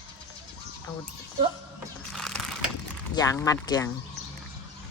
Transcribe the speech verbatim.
เอายางมัดแกง